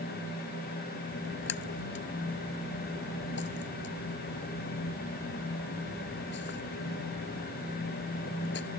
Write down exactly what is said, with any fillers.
(no speech)